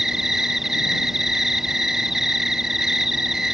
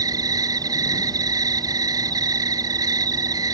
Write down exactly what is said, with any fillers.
(no speech)